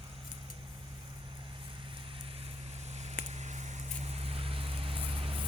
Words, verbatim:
(no speech)